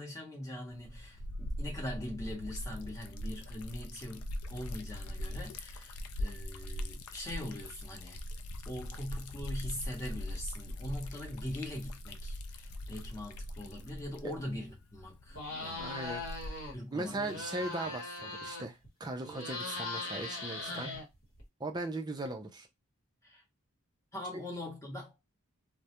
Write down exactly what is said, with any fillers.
anlaşamayacağın, hani ne kadar dil bilebilirsen bil, hani bir native olmayacağına göre şey oluyorsun, hani o kopukluğu hissedebilirsin. O noktada biriyle gitmek belki mantıklı olabilir ya da orada birini bulmak. Yani, mesela şey daha basit olur işte, karı koca gitsen mesela, eşinle gitsen, o bence güzel olur. Tam o noktada